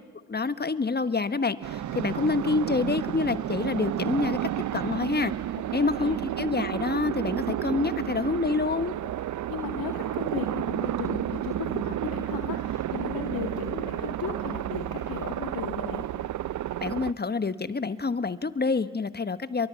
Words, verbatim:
Đó nó có ý nghĩa lâu dài đó bạn. Thì bạn cũng nên kiên trì đi, cũng như là chỉ là điều chỉnh nha cái cách tiếp cận thôi ha. Nếu mất hứng kéo kéo dài đó thì bạn có thể cân nhắc là thay đổi hướng đi luôn. Nhưng mà nếu gặp công việc mà môi trường làm việc chưa có phù hợp với bản thân á, thì mình nên điều chỉnh bản thân trước hay là tùy cách điều ở môi trường vậy bạn? Bạn cũng nên thử là điều chỉnh cái bản thân của bạn trước đi, như là thay đổi cách giao